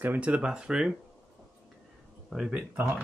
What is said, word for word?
go into the bathroom. Very bit dark